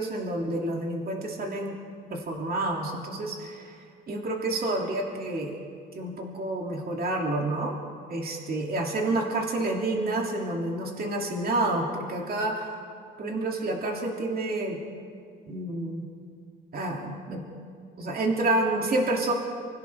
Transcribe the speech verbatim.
en donde los delincuentes salen reformados. Entonces, yo creo que eso habría que, que un poco mejorarlo, ¿no? Este, hacer unas cárceles dignas en donde no estén hacinados, porque acá, por ejemplo, si la cárcel tiene, mmm, ah, o sea, entran cien personas,